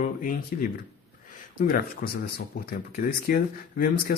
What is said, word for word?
em equilíbrio. No gráfico de concentração por tempo aqui da esquerda, vemos que